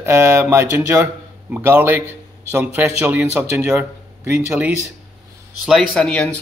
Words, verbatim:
uh, my ginger, my garlic, some fresh julienne of ginger, green chilies, sliced onions,